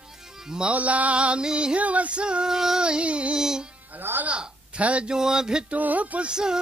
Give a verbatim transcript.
मौला मीह वसाई थर जो भिटू पुस